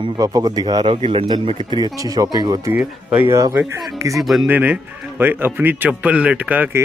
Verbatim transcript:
Mummy papa को दिखा रहा हूँ कि लंदन में कितनी अच्छी शॉपिंग होती है। भाई यहाँ पे किसी बंदे ने भाई अपनी चप्पल लटका के